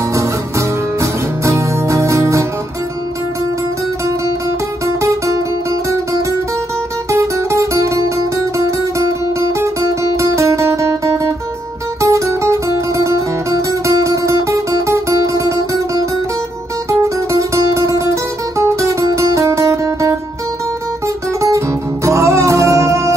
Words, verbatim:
(no speech)